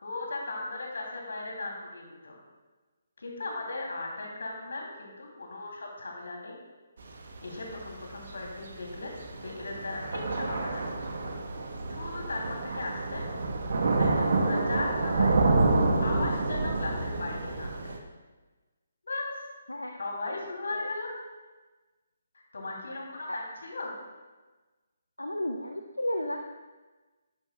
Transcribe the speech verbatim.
তো যাক কান্দরে ক্লাসের বাইরে দাঁড় করিয়ে দিত। কিন্তু আমাদের আর্ট অ্যান্ড ক্রাফট ম্যাম কিন্তু কোনো সব ঝামেলা নেই, এসে প্রথম প্রথম কয়েকদিন দেখলেন, দেখলেন তার টেনশন হয়ে গেল। তো তারপর থেকে আসতেন, তোরা যা আওয়াজ যেন ক্লাসের বাইরে থাকবে, ব্যাস হ্যাঁ। সবাই শুরু হয়ে গেল। তোমার কি এরকম কোনো ম্যাম ছিল? আমার ম্যাম ছিলেন না,